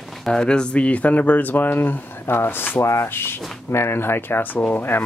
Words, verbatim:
Uh, this is the Thunderbirds one, uh, slash Man in High Castle ammo.